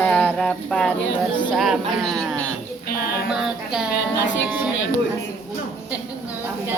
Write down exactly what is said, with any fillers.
Sarapan bersama. Makan nasi kuning.